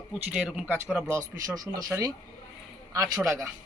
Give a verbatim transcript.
কুচিটা এরকম কাজ করা ব্লাউজ পিস সহ সুন্দর শাড়ি আটশো টাকা।